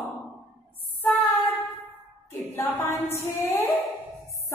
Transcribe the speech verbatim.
સાત. કેટલા પાન છે?